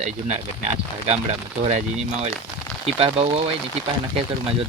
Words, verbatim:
જુનાગઢ ને આસપાસ ગામડામાં ધોરાજીની માં ઓલા ટીપા બહુ હોય ને ટીપાના ખેતરમાં જો